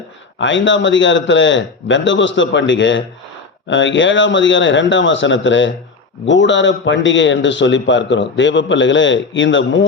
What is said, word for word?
ஐந்தாம் அதிகாரத்தில் பெந்தகோஸ்து பண்டிகை, ஏழாம் அதிகாரம் இரண்டாம் வசனத்தில் கூடார பண்டிகை என்று சொல்லி பார்க்கிறோம். தேவ பிள்ளைகளே, இந்த மூ